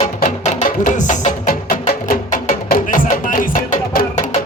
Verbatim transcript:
With this, let's have Manny Smith.